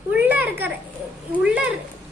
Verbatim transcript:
உள்ள இருக்கிற உள்ள